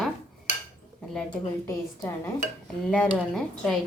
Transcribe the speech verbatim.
നല്ല അടിപൊളി ടേസ്റ്റാണ്. എല്ലാവരും ഒന്ന് ട്രൈ